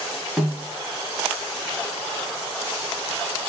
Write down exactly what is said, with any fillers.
(no speech)